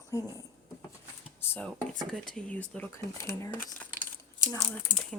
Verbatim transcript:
cleaning. So it's good to use little containers. You know how the containers